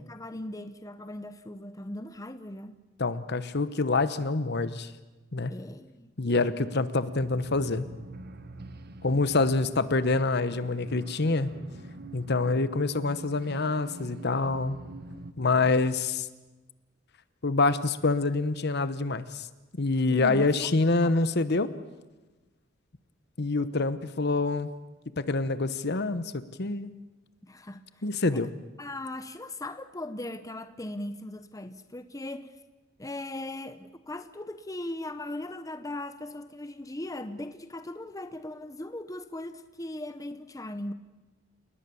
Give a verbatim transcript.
o cavalinho dele, tirar o cavalinho da chuva. Tava me dando raiva já. Então, cachorro que late não morde, né? É. E era o que o Trump tava tentando fazer. Como os Estados Unidos tá perdendo a hegemonia que ele tinha, então ele começou com essas ameaças e tal, mas por baixo dos panos ali não tinha nada demais. E aí a China não cedeu, e o Trump falou que tá querendo negociar, não sei o quê. Ele cedeu. A China sabe o poder que ela tem, né, em cima dos outros países, porque é, quase tudo que a maioria das, das pessoas tem hoje em dia, dentro de casa todo mundo vai ter pelo menos uma ou duas coisas que é made in China.